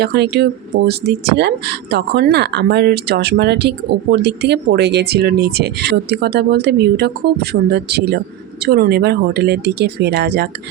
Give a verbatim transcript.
যখন একটু পোজ দিচ্ছিলাম তখন না আমার চশমাটা ঠিক উপর দিক থেকে পড়ে গেছিলো নিচে। সত্যি কথা বলতে ভিউটা খুব সুন্দর ছিল। চলুন এবার হোটেলের দিকে ফেরা যাক।